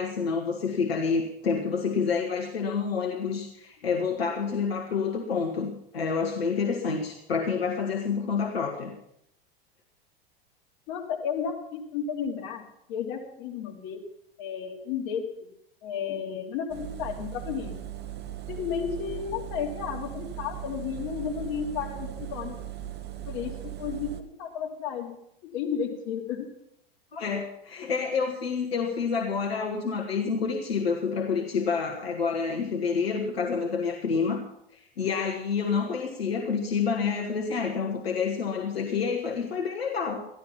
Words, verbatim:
senão você fica ali o tempo que você quiser e vai esperando um ônibus é, voltar para te levar para o outro ponto. É, eu acho bem interessante, para quem vai fazer assim por conta própria. Nossa, eu já fiz, não sei lembrar, que eu já fiz uma vez é, um desses, é, na minha cidade, no próprio Rio. Simplesmente consegue, ah, vou tentar pelo Rio, não vou no Rio estar com os ônibus turísticos e tentar pela cidade. Bem divertido. É, é, eu, fiz, eu fiz agora a última vez em Curitiba. Eu fui para Curitiba agora em fevereiro para o casamento da minha prima. E aí eu não conhecia Curitiba, né? Eu falei assim, ah, então eu vou pegar esse ônibus aqui. E foi, e foi bem legal.